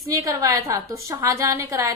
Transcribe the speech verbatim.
किसने करवाया था? तो शाहजहां ने कराया